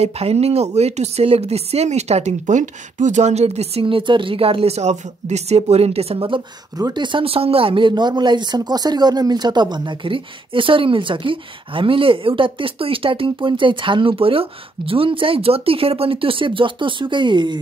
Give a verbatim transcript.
finding a way to select the same starting point to generate the signature regardless of the shape orientation. मतलब rotation सँग हामीले नर्मलाइजेसन कसरी गर्न मिल्छ त भन्दाखेरि यसरी मिल्छ कि हामीले एउटा त्यस्तो स्टार्टिङ पोइन्ट चाहिँ छान्नु पर्यो जुन चाहिँ जतिखेर पनि त्यो शेप जस्तो सुकै